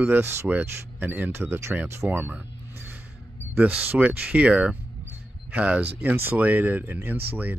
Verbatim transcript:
this switch and into the transformer. This switch here has insulated and insulated